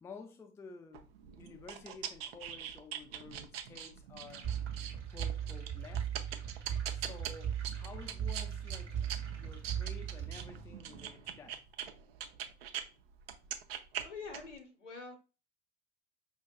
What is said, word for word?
most of the universities and colleges over there in States are quote quote left. So how it was like your trip and everything related to that? Oh yeah, I mean, well,